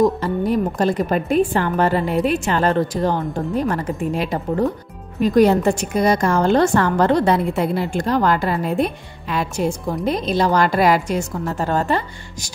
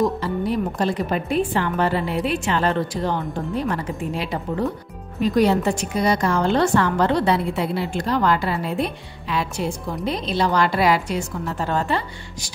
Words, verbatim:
అన్ని ముక్కలకి పట్టి సాంబార్ అనేది చాలా రుచిగా ఉంటుంది మనకు తినేటప్పుడు. మీకు ఎంత చిక్కగా కావాలో సాంబారు దానికి తగినట్లుగా వాటర్ అనేది యాడ్ చేసుకోండి. ఇలా వాటర్ యాడ్ చేసుకున్న తర్వాత